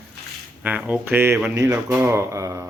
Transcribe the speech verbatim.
อ่าโอเควันนี้เราก็เอ่อ